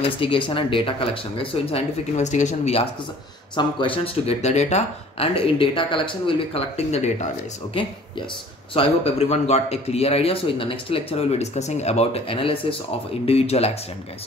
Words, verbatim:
investigation and data collection, guys. So in scientific investigation we ask some questions to get the data, and in data collection we'll be collecting the data, guys. Okay, yes. So I hope everyone got a clear idea. So in the next lecture we'll be discussing about the analysis of individual accident, guys.